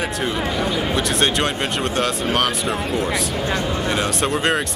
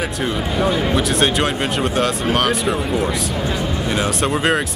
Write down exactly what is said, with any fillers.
Which is a joint venture with us and Monster, of course. You know, so we're very excited.